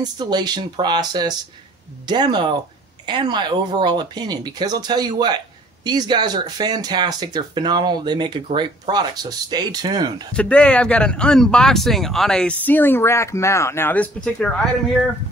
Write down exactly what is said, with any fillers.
installation process, demo, and my overall opinion. Because I'll tell you what, these guys are fantastic. They're phenomenal. They make a great product, so stay tuned. Today I've got an unboxing on a ceiling rack mount. Now this particular item here,